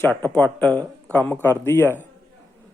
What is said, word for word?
ਝਟਪਟ ਕੰਮ ਕਰਦੀ ਹੈ।